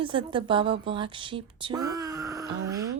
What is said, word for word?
Is that the Baba Black Sheep too? Oh.